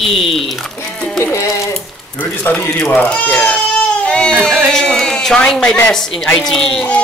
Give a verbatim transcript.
E. You already studied already, what? Yeah. Trying my best in I T E.